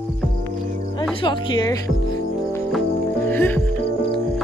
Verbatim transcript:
I just walk here.